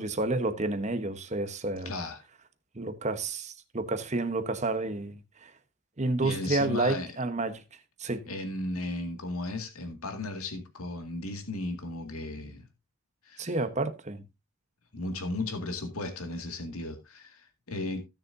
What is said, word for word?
visuales lo tienen ellos, es eh, Claro. Lucas, Lucasfilm, LucasArts y Y Industrial encima Light eh, and Magic. Sí, en, en- ¿cómo es? En partnership con Disney, como que sí, aparte. mucho, mucho presupuesto en ese sentido. Eh,